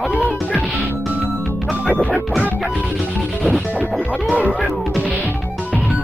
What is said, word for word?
Hadouken!